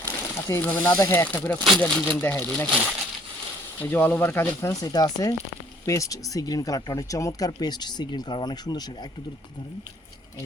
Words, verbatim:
আচ্ছা এইভাবে না দেখায় একটা করে ফুলের ডিজাইন দেখাই দিই নাকি। এই যে অল ওভার কাজের ফ্রেন্ডস, এটা আছে পেস্ট সি গ্রিন কালারটা, অনেক চমৎকার পেস্ট সি গ্রিন কালার, অনেক সুন্দর। একটু দূরত্ব ধরেন,